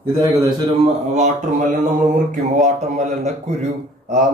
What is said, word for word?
ഇത് ഏകദേശം ഒരു വാട്ടർ മെലൺ നമ്മൾ മുറിക്കുമ്പോൾ വാട്ടർ മെലന്റെ കുരു